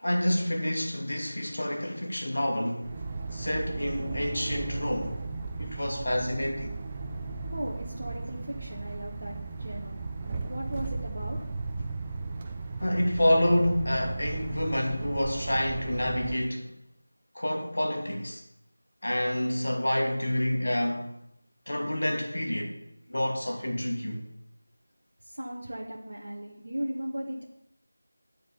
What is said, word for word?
I just finished this historical fiction novel set in ancient Rome. It was fascinating. Oh, historical fiction. I love that genre. What was it about? Uh, it followed a young woman who was trying to navigate court politics and survive during a turbulent period. Lots of intrigue. Sounds right up my alley. Do you remember the